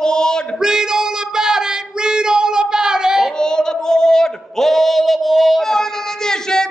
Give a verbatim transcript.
aboard! Read all about it! Read all about it! All aboard! All aboard! Final edition!